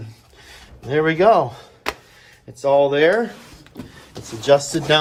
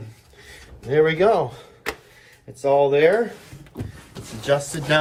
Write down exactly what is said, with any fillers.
There we go. It's all there. It's adjusted now.